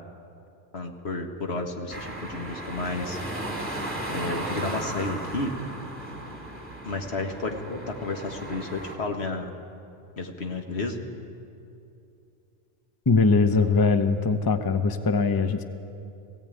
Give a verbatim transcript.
por, por hora sobre esse tipo de música, mas é, eu vou dar uma saída aqui. Mais tarde a gente pode voltar a conversar sobre isso. Eu te falo minha, minhas opiniões, beleza? Beleza, velho. Então tá, cara, eu vou esperar aí. A gente